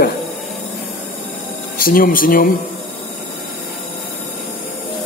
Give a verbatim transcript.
Senyum-senyum.